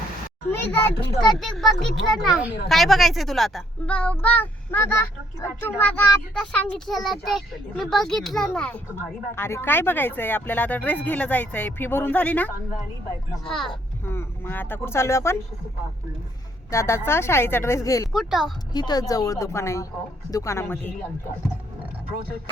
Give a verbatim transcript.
मी कधी बघितलं नाही. काय बघायचंय तुला आता? मग तू मला आता सांगितलेलं ते मी बघितलं नाही. अरे काय बघायचंय आपल्याला? आता ड्रेस घ्यायला जायचंय. फी भरून झाली ना? हा. मग आता कुठं चालू आपण? दादाचा शाळेचा ड्रेस घेईल. कुठं? इथं जवळ दुकान आहे, दुकानामध्ये.